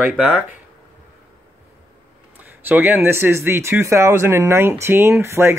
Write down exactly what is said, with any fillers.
Right back. So again, this is the two thousand nineteen Flagstaff